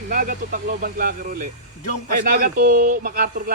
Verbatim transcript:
Naga to Tacloban Clacker uli. Ay, naga to MacArthur